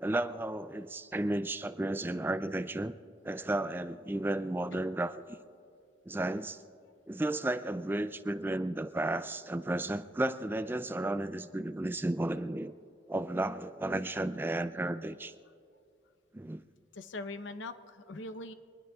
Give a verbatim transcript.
I love how its image appears in architecture, textile, and even modern graphic designs. It feels like a bridge between the past and present. Plus, the legends around it is beautifully symbolic of luck, connection, and heritage. The Ceremonic really